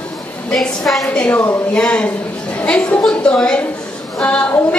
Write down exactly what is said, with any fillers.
Next Fantino. Yan. And bukod doon, uh,